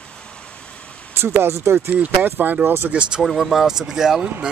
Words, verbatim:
two thousand thirteen Pathfinder also gets twenty-one miles to the gallon.